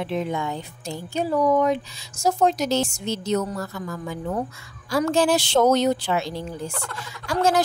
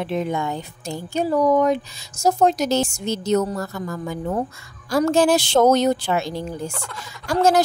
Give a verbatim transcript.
Other life. Thank you, Lord. So for today's video, mga kamama, no, I'm gonna show you char in English. I'm gonna